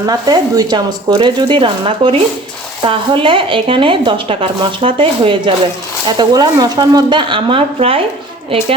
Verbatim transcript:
রান্নাতে দুই চামচ করে যদি রান্না করি তাহলে এখানে দশ টাকার মশলাতে হয়ে যাবে। এতগুলা মশলার মধ্যে আমার প্রায় এখানে